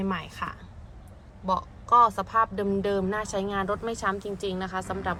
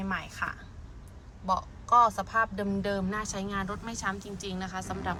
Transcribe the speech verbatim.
ใหม่ค่ะเบาะก็สภาพเดิมๆน่าใช้งานรถไม่ช้ำจริงๆนะคะสำหรับ